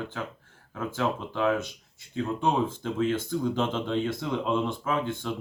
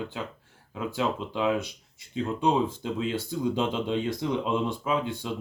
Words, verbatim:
гравця питаєш, чи ти готовий, в тебе є сили, да-да-да, є сили, але насправді все одно